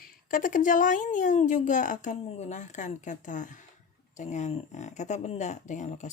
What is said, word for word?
Kata kerja lain yang juga akan menggunakan kata dengan uh, kata benda dengan lokasi